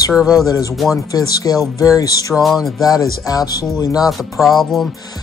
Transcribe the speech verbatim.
servo that is one fifth scale, very strong. That is absolutely not the problem.